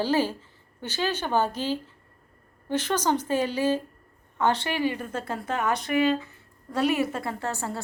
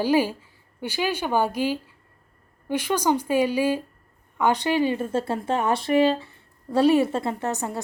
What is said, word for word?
ಅಲ್ಲಿ ವಿಶೇಷವಾಗಿ ವಿಶ್ವಸಂಸ್ಥೆಯಲ್ಲಿ ಆಶ್ರಯ ನೀಡಿರ್ತಕ್ಕಂಥ ಆಶ್ರಯದಲ್ಲಿ ಇರ್ತಕ್ಕಂಥ ಸಂಘ